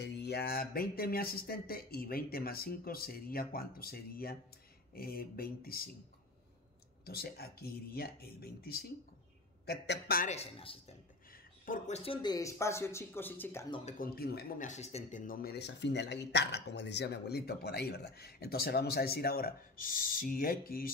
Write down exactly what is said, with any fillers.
Sería veinte mi asistente y veinte más cinco sería ¿cuánto? Sería eh, veinticinco. Entonces aquí iría el veinticinco. ¿Qué te parece, mi asistente? Por cuestión de espacio, chicos y chicas, no me continuemos, mi asistente, no me desafine la guitarra, como decía mi abuelito por ahí, ¿verdad? Entonces vamos a decir ahora, si X